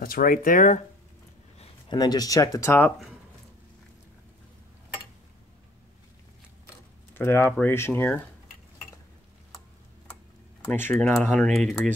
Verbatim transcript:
That's right there. And then just check the top for the operation here. Make sure you're not one hundred eighty degrees